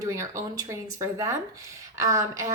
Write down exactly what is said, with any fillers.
doing our own trainings for them. Um, and